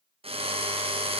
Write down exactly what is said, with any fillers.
(no speech)